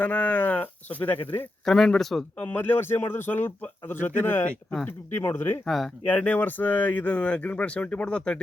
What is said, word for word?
ಸೊಪ್ಪು ಇದಾಕೈತ್ರಿ ಕ್ರಮೇಣ ಬಿಡಿಸೋದು. ಮೊದಲೇ ವರ್ಷ ಏನ್ ಮಾಡಿದ್ರಿ ಸ್ವಲ್ಪ ಅದ್ರ ಜೊತೆ ಫಿಫ್ಟಿ ಫಿಫ್ಟಿ ಮಾಡಿದ್ರಿ. ಎರಡನೇ ವರ್ಷ ಇದನ್ನ ಗ್ರೀನ್ ಪ್ಲಾಂಟ್ ಸೆವೆಂಟಿ ಮಾಡೋದು ತರ್ಟಿ